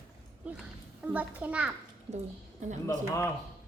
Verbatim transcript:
บดขนาดดูอันนั้นบดห้อง